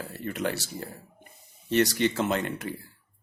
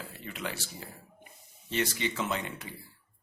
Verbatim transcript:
Utilise किया है। ये इसकी एक कंबाइन एंट्री है।